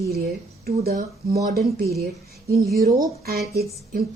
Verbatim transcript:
period to the modern period in Europe and its